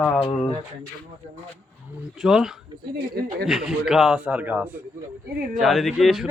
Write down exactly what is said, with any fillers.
চল গাছ আর গাছ চারিদিকে।